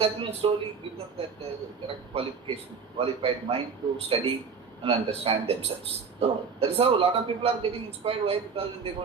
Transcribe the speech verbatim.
that will slowly give them that uh, correct qualification, qualified mind to study and understand themselves. So that is how a lot of people are getting inspired. Why? Because they go